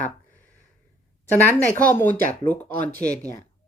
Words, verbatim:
ครับฉะนั้นในข้อมูลจาก Look on Chain เนี่ย